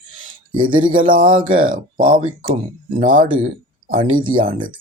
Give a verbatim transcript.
எதிரிகளாக பாவிக்கும் நாடு அநீதியானது.